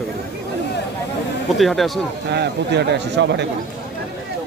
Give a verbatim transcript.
প্রতি হাটে আসেন? হ্যাঁ, প্রতি হাটে আসি, সব হাটে করি।